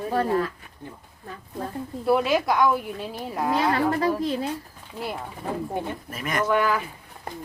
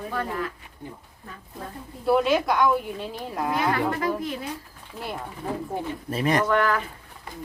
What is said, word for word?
เบิ้ลตัวเล็กก็เอาอยู่ในนี้แหละนี่หันมาตั้งพี่เนี่ยนี่เพราะว่า